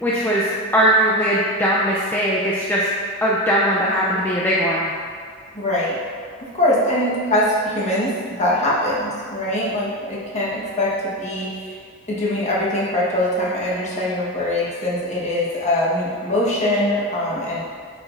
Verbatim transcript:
which was arguably a dumb mistake. It's just a dumb one that happened to be a big one. Right. Of course, and as humans, that happens, right? Like, we can't expect to be doing everything correct all the time. I understand your worries since it is a new promotion, um, and